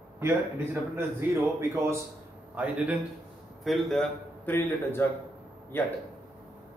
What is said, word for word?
Here it is represented as zero because I didn't fill the three liter jug yet.